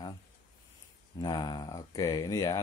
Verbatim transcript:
Nah, oke, ini ya.